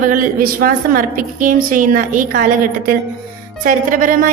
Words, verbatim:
വിശ്വാസം അർപ്പിക്കുകയും ചെയ്യുന്ന ഈ കാലഘട്ടത്തിൽ ചരിത്രപരമായ